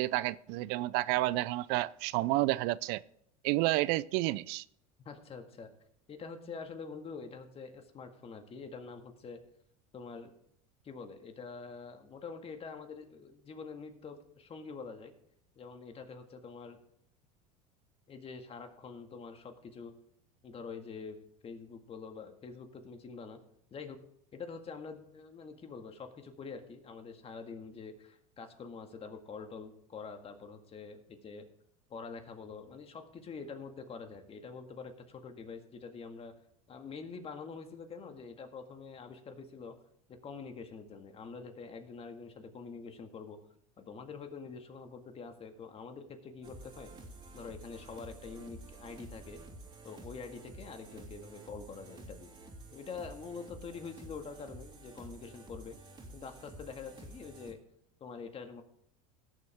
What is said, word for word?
তাকাইতেছে, এটার মধ্যে তাকায় আবার দেখলাম একটা সময়ও দেখা যাচ্ছে, এগুলা এটা কি জিনিস? আচ্ছা আচ্ছা, এটা হচ্ছে আসলে বন্ধু, এটা হচ্ছে স্মার্টফোন আর কি। এটার নাম হচ্ছে তোমার কি বলে এটা, মোটামুটি এটা আমাদের জীবনের নিত্য সঙ্গী বলা যায়। যেমন এটাতে হচ্ছে তোমার এই যে সারাক্ষণ তোমার সবকিছু, ধরো এই যে ফেসবুক বলো, বা ফেসবুক তো তুমি চিনবা না, যাই হোক, এটা তো হচ্ছে আমরা আহ, মানে কি বলবো সবকিছু করি আর কি। আমাদের সারাদিন যে কাজকর্ম আছে, তারপর কল টল করা, তারপর হচ্ছে এই যে পড়ালেখা বলো, মানে সবকিছুই এটার মধ্যে করা যায় আর কি। এটা বলতে পারো একটা ছোট ডিভাইস, যেটা দিয়ে আমরা মেইনলি বানানো হয়েছিল কেন, যে এটা প্রথমে আবিষ্কার হয়েছিল যে কমিউনিকেশনের জন্য, আমরা যাতে একজন আরেকজনের সাথে কমিউনিকেশন করব। আর তোমাদের হয়তো নিজস্ব কোনো পদ্ধতি আছে, তো আমাদের ক্ষেত্রে কি করতে হয়, ধরো এখানে সবার একটা ইউনিক আইডি থাকে, তো ওই আইডি থেকে আরেকজনকে এভাবে কল করা যায় এটা দিয়ে। তো এটা মূলত তৈরি হয়েছিল ওটার কারণে যে কমিউনিকেশন করবে, কিন্তু আস্তে আস্তে দেখা যাচ্ছে কি ওই যে তোমার এটার